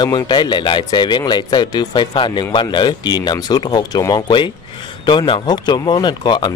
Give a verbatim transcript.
เมืองใต้หลายๆใจเว้งไหลใจตื้อไฟฟ้าหนึ่งวันเหลือดีนำสุดหกชั่วโมงกว่าโดยหนังหกชั่วโมงนั้นก็